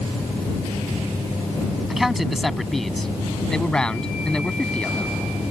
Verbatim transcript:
I counted the separate beads. They were round, and there were fifty of them.